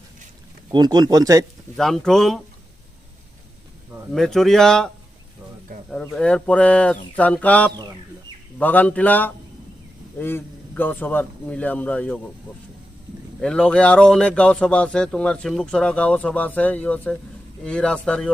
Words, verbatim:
কোন কোন পঞ্চায়েত? জামঠুম, মেচুরিয়া, এরপরে চানকাপ, বাগানটিলা, এই গাঁও সভার মিলে আমরা ইয়ে করছি। এর লগে আরো অনেক গাঁও সভা আছে, তোমার চিম্বুকসরা গাঁও সভা আছে, ইয়ে আছে এই রাস্তার